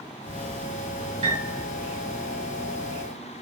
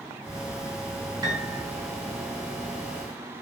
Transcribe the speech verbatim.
(no speech)